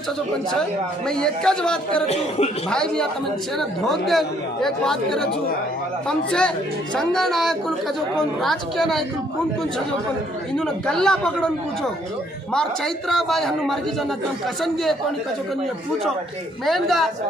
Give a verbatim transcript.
सरपंच है मैं एक ज बात करे छू भाई भी तम छे धोक दे एक बात करे छू तमसे संघ नायकुल का जो कौन राजकीय नायकुल कौन कौन छे जो कौन इन्होंने गल्ला पकड़न पूछो मार चैत्रा भाई हनु मर्गी जन तम कसनगे कोनी का जो कौन ये पूछो मेन गा